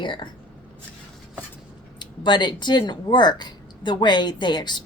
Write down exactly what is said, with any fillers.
here. But it didn't work the way they expected.